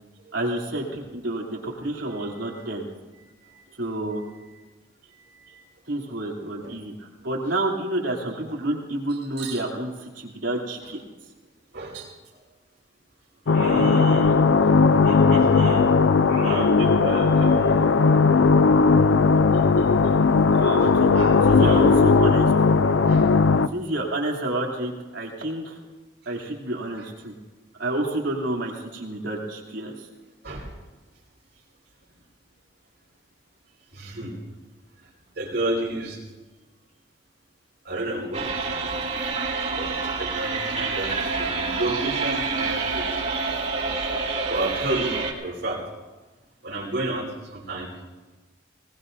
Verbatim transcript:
As you said, people, the, the population was not dense, so things were was easy. But now, do you know that some people don't even know their own city without G P S? Okay, since you're also honest, since you're honest about it, I think I should be honest too. I also don't know my city without G P S. Technology is, I don't know what it is, but technology, the location is, but I'll tell you for a fact, when I'm going out sometimes,